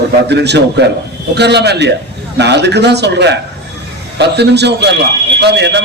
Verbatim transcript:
ஒரு பத்து நிமிஷம் உட்காரலாம் உட்காரலாமா இல்லையா? நான் அதுக்குதான் சொல்றேன், பத்து நிமிஷம் உட்காரலாம். உட்கார்ந்து என்ன